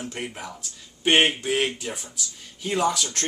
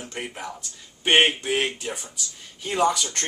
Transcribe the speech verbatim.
unpaid balance. Big, big difference. H E L O Cs are treated